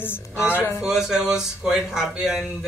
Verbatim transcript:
At first I was quite happy, and